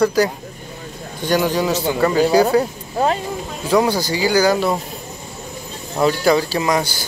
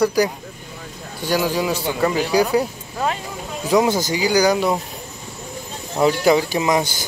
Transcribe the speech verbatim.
Suerte. Pues ya nos dio nuestro cambio el jefe. Pues vamos a seguirle dando ahorita a ver qué más